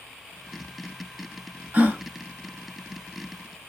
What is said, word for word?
(no speech)